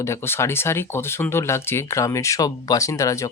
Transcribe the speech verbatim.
দেখো সারি সারি কত সুন্দর লাগছে গ্রামের সব বাসিন্দারা যখন--